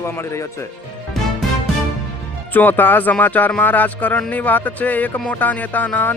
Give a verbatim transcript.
જોવા મળી રહ્યો છે। ચોથા સમાચારમાં રાજકારણની વાત છે। એક મોટા નેતાના